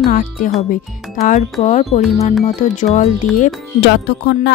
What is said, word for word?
নাড়তে হবে। তারপর পরিমাণ মতো জল দিয়ে যতক্ষণ না